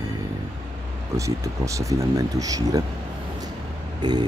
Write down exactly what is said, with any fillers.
così tu possa finalmente uscire e